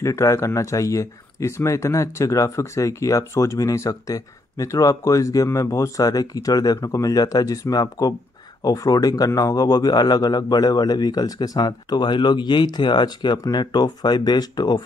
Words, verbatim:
लिए ट्राई करना चाहिए। इसमें इतने अच्छे ग्राफिक्स है कि आप सोच भी नहीं सकते। मित्रों, आपको इस गेम में बहुत सारे कीचड़ देखने को मिल जाता है जिसमें आपको ऑफ रोडिंग करना होगा, वो भी अलग अलग बड़े बड़े व्हीकल्स के साथ। तो भाई लोग, यही थे आज के अपने टॉप फाइव बेस्ट ऑफ